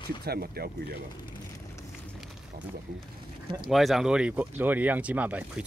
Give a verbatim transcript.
凊彩嘛调贵了嘛，大补大补。我迄张罗里罗里样起码卖开